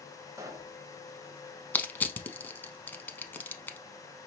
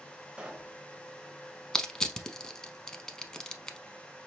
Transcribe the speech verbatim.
(no speech)